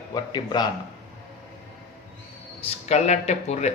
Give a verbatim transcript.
Vertebra అన్న. Skull అంటే పుర్రె,